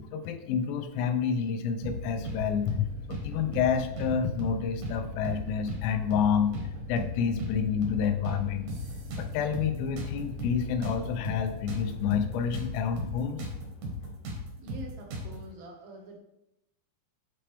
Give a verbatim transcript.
so which improves family relationship as well. So even guests uh, notice the freshness and warmth that trees bring into the environment. But tell me, do you think trees can also help reduce noise pollution around homes? Yes, of course. Uh, uh, the